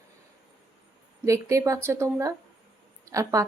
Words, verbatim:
দেখতেই পাচ্ছ তোমরা। আর